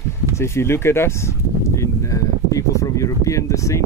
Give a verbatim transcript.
So if you look at us, in uh, people from European descent,